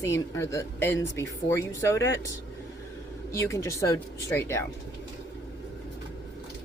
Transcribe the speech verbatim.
seam or the ends before you sewed it, you can just sew straight down.